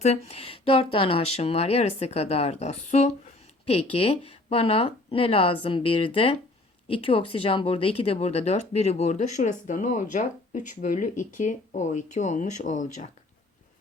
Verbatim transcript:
dört tane haşım var. Yarısı kadar da su. Peki bana ne lazım bir de? iki oksijen burada, iki de burada, dört, biri burada. Şurası da ne olacak? üç bölü iki O iki olmuş olacak.